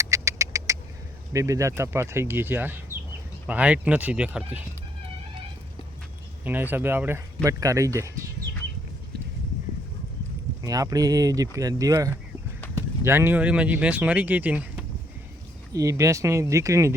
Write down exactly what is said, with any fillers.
બે બે દાંત આપા થઈ ગઈ છે. આ હાઈટ નથી દેખાડતી, એના હિસાબે આપણે બટકા રહી જાય. ને આપણી જે દિવાળી જાન્યુઆરીમાં જે ભેંસ મરી ગઈ હતી ને, એ ભેંસની દીકરીની